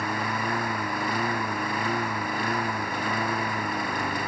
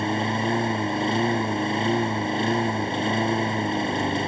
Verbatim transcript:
(no speech)